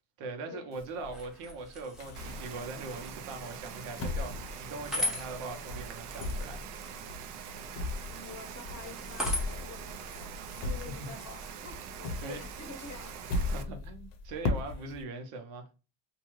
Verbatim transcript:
对，但是我知道，我听我室友跟我提起过，但是我一时半会儿想不起来这叫什么。你跟我讲一下的话，说不定就能想起来。我的话一般来说，对，所以你玩不是原神吗？